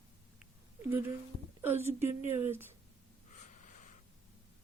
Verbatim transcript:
Görün, azıcık görünüyor, evet.